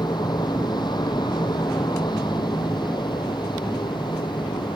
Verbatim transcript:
(no speech)